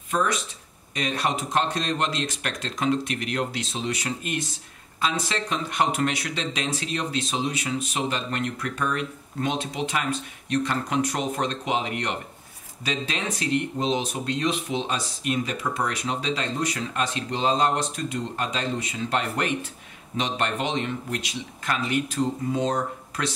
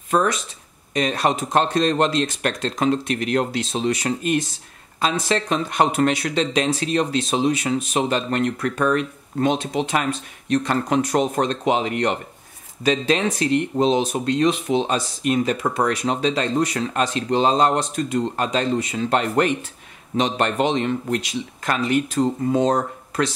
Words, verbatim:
First, uh, how to calculate what the expected conductivity of the solution is, and second, how to measure the density of the solution so that when you prepare it multiple times, you can control for the quality of it. The density will also be useful as in the preparation of the dilution, as it will allow us to do a dilution by weight, not by volume, which can lead to more